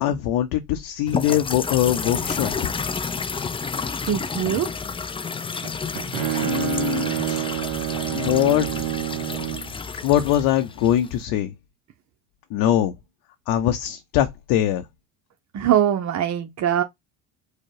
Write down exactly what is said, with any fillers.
I wanted to see their wo- uh, workshop. Did you? What what was I going to say? No, I was stuck there. Oh my god.